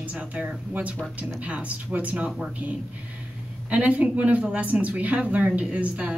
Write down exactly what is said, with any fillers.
out there, what's worked in the past, what's not working. And I think one of the lessons we have learned is that